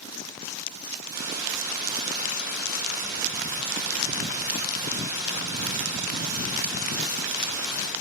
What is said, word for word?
(no speech)